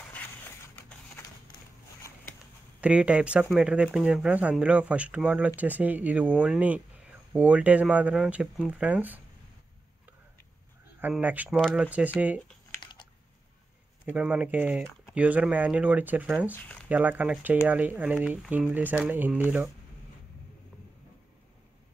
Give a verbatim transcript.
Three types of metre తెప్పించాను friends. అందులో first model వచ్చేసి ఇది ఓన్లీ వోల్టేజ్ మాత్రం చెప్తుంది ఫ్రెండ్స్. అండ్ నెక్స్ట్ మోడల్ వచ్చేసి ఇక్కడ మనకి యూజర్ మాన్యువల్ కూడా ఇచ్చారు ఫ్రెండ్స్, ఎలా కనెక్ట్ చేయాలి అనేది ఇంగ్లీష్ అండ్ హిందీలో.